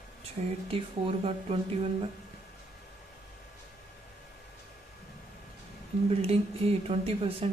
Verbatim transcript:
अच्छा eighty four का twenty one by in building A twenty percent